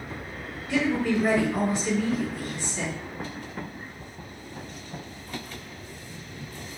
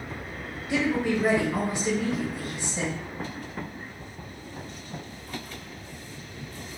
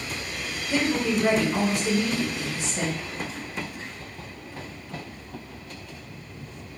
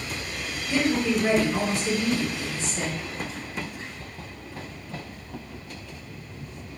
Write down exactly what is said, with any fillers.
It will be ready almost immediately, he said.